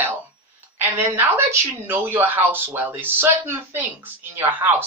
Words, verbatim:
well. And then now that you know your house well, there's certain things in your house